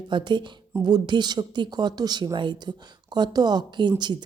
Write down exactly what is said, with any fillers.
পথে বুদ্ধির শক্তি কত সীমায়িত, কত অকিঞ্চিত।